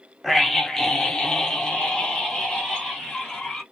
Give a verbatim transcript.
(no speech)